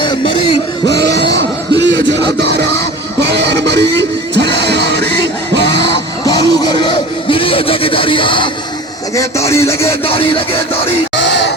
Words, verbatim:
మరి జనతార పవన్ మరి छलावड़ी काबू कर दिल्ली जगदारिया लगे तारी लगे तारी लगे तारी